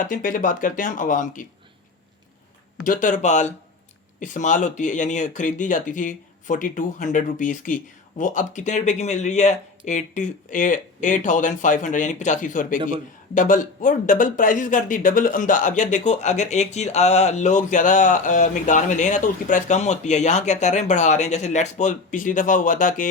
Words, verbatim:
आते हैं, पहले बात करते हैं हम अवाम की। जो तरपाल इस्तेमाल होती है यानी ख़रीदी जाती थी फोर्टी टू हंड्रेड रुपीज़ की, वो अब कितने रुपए की मिल रही है? Eighty eight thousand five hundred यानी पचासी सौ रुपये की। डबल वो डबल प्राइसेस कर दी, डबल अमदा। अब यार देखो, अगर एक चीज़ लोग ज़्यादा मिकदार में लें ना तो उसकी प्राइस कम होती है, यहाँ क्या कर रहे हैं, बढ़ा रहे हैं। जैसे लेट्स सपोज पिछली दफ़ा हुआ था कि